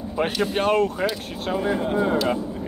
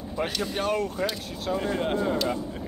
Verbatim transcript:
Pas je op je ogen, ik zie het zo weer gebeuren.